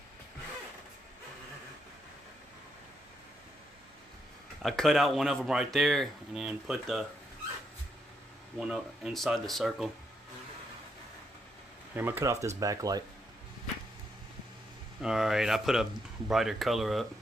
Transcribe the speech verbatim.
I cut out one of them right there and then put the one up inside the circle. Here, I'm gonna cut off this backlight. Alright, I put a brighter color up.